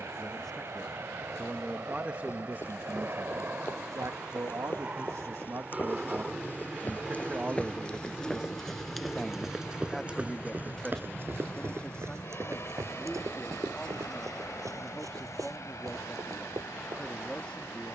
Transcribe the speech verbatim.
was expected. So when they got a certain distance from each other, that they all repeats the smart close up and picture all over with expressive signs, that's where you get the treasure. And it's just something that really feels always magical and hopes it always welcomes you. So the world seems real